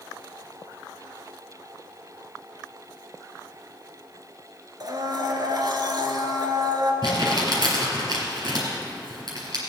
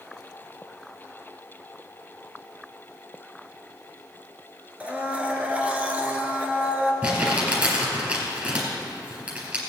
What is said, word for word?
(no speech)